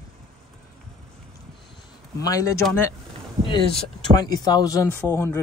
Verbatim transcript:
Mileage on it is twenty thousand four hundred